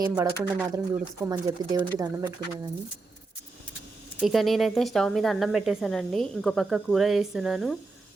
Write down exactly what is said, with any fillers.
ఏం పడకుండా మాత్రం చూసుకోమని చెప్పి దేవునికి దండం పెట్టుకునేదాన్ని. ఇక నేనైతే స్టవ్ మీద అన్నం పెట్టేశానండి. ఇంకో పక్క కూర చేస్తున్నాను.